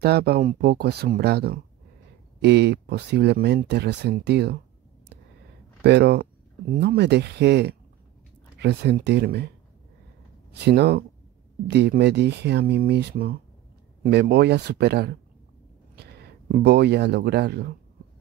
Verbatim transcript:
Estaba un poco asombrado y posiblemente resentido, pero no me dejé resentirme, sino me dije a mí mismo, me voy a superar, voy a lograrlo,